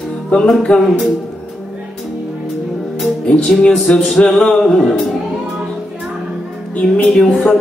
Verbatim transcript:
Americano em tinha seu chalão e milhão